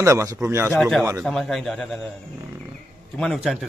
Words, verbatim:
Anda masuk belum nyala sebelum kemarin. Sama sekali tidak ada tanda. Cuma hujan